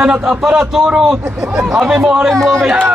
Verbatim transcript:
nad aparatúru, aby mohli mluviť.